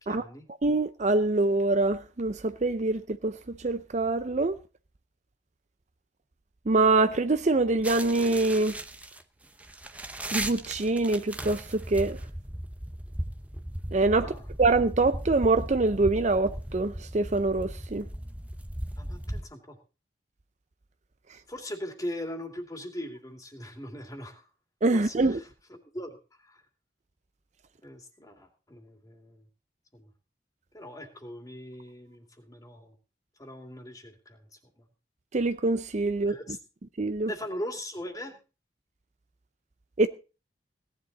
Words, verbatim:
Piani. Piani, allora, non saprei dirti, posso cercarlo, ma credo siano degli anni di Guccini piuttosto che... È nato nel quarantotto e morto nel duemilaotto, Stefano Rossi. Ah, ma pensa un po'. Forse perché erano più positivi, non, si- non erano così. Non so. È strano. eh, Insomma. Però ecco, mi, mi informerò, farò una ricerca, insomma. Te li consiglio, Eh, te li consiglio. Stefano Rosso e... E